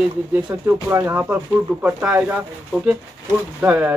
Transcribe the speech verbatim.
देख सकते हो पूरा यहाँ पर फुल दुपट्टा आएगा। Okay, full